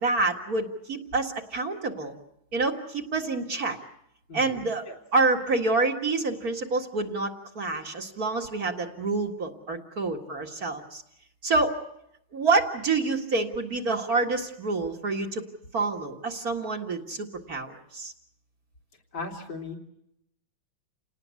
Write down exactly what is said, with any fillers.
bad would keep us accountable, you know, keep us in check. And Mhm. uh, Yes. our priorities and principles would not clash as long as we have that rule book or code for ourselves. So, what do you think would be the hardest rule for you to follow as someone with superpowers? As for me,